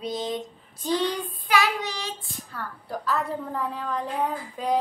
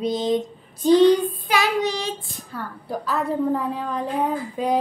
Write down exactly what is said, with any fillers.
Veg cheese sandwich. हाँ, तो आज हम बनाने वाले हैं वेज